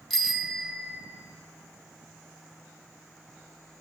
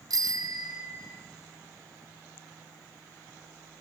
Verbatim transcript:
(no speech)